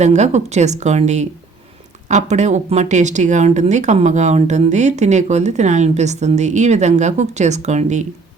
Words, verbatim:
విధంగా కుక్ చేసుకోండి. అప్పుడే ఉప్మా టేస్టీగా ఉంటుంది, కమ్మగా ఉంటుంది, తినే కొద్దీ తినాలనిపిస్తుంది. ఈ విధంగా కుక్ చేసుకోండి.